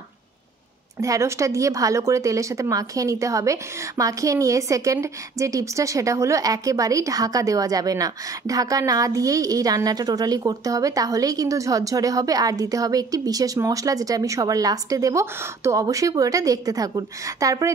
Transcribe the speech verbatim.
ঢ্যাঁড়সটা দিয়ে ভালো করে তেলের সাথে মাখিয়ে নিতে হবে। মাখিয়ে নিয়ে সেকেন্ড যে টিপসটা সেটা হলো একেবারেই ঢাকা দেওয়া যাবে না। ঢাকা না দিয়েই এই রান্নাটা টোটালি করতে হবে, তাহলেই কিন্তু ঝরঝরে হবে। আর দিতে হবে একটি বিশেষ মশলা, যেটা আমি সবার লাস্টে দেব, তো অবশ্যই পুরোটা দেখতে থাকুন। তারপরে